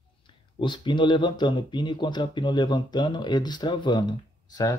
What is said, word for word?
os pinos levantando, pino contra pino levantando e destravando, certo?